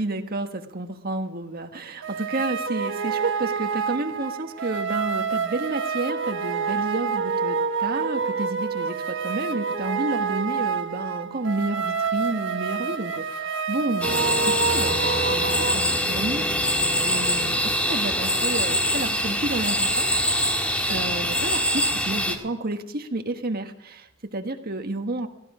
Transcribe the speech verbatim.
Oui, d'accord, ça se comprend. Bon, bah, en tout cas, c'est c'est chouette parce que tu as quand même conscience que ben, tu as de belles matières, tu as de belles œuvres que tu as, que tes idées, tu les exploites quand même et que tu as envie de leur donner euh, ben, encore une meilleure vitrine, une meilleure vie. Donc, euh, bon, euh, c'est cool, euh, c'est c'est quand même magnifique. Et est-ce que tu as déjà pensé, euh, tu sais, alors c'est le plus dans l'air du temps, il y a plein d'artistes qui se mettent des fois en collectif mais éphémère. C'est-à-dire qu'ils vont